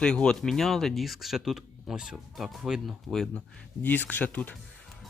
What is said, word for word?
той год міняли, диск ще тут, ось так, видно, видно. Диск ще тут